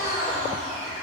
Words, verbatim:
(no speech)